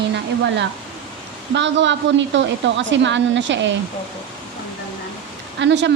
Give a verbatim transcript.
na, eh wala. Baka gawa po nito ito kasi maano na siya eh. Ano siya